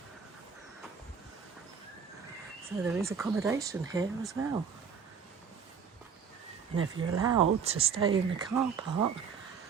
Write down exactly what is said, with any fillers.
So there is accommodation here as well. And if you're allowed to stay in the car park,